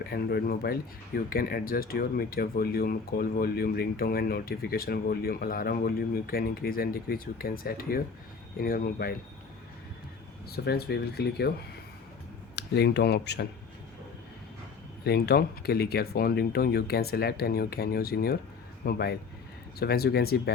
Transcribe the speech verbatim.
Android mobile, you can adjust your media volume, call volume, ringtone and notification volume, alarm volume. You can increase and decrease. You can set here in your mobile. So friends, we will click here ringtone option. Ringtone, click here phone ringtone. You can select and you can use in your mobile. So friends, you can see back